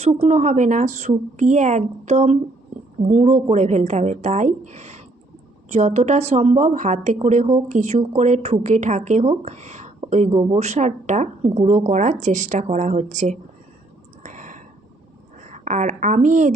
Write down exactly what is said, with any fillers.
শুকনো হবে না, শুকিয়ে একদম গুঁড়ো করে ফেলতে হবে। তাই যতটা সম্ভব হাতে করে হোক, কিছু করে ঠুকে ঠাকে হোক, ওই গোবর সারটা গুঁড়ো করার চেষ্টা করা হচ্ছে। আর আমি